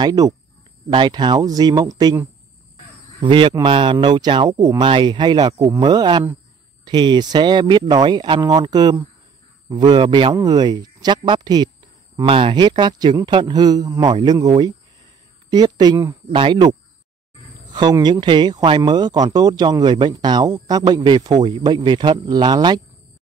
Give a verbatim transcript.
Ái đục, đái tháo di mộng tinh. Việc mà nấu cháo củ mài hay là củ mỡ ăn thì sẽ biết đói ăn ngon cơm, vừa béo người chắc bắp thịt mà hết các chứng thận hư mỏi lưng gối, tiết tinh, đái đục. Không những thế, khoai mỡ còn tốt cho người bệnh táo, các bệnh về phổi, bệnh về thận, lá lách.